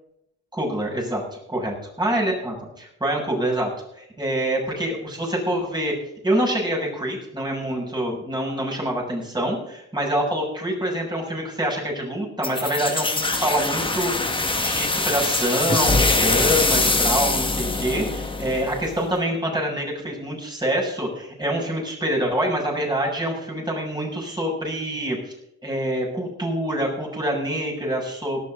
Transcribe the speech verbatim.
Coogler, exato, correto. Ah, ele é ah, tá. Ryan Coogler, exato. Eh, porque se você for ver eu não cheguei a ver Creed, não é muito não não me chamava atenção, mas ela falou que Creed, por exemplo, é um filme que você acha que é de luta, mas na verdade é um filme que fala muito de superação, de drama, de trauma, não sei o quê. Eh, a questão também do Pantera Negra, que fez muito sucesso, é um filme de super-herói, mas na verdade é um filme também muito sobre, eh, cultura, cultura negra, so